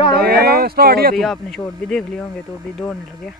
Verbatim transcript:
आपने शॉट भी देख लिए होंगे तो अभी दौड़ने लगे।